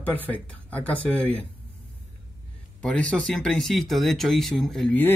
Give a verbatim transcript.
Perfecto, acá se ve bien. Por eso siempre insisto, de hecho hice el video